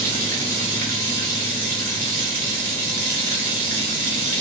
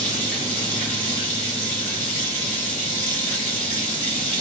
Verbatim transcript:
(no speech)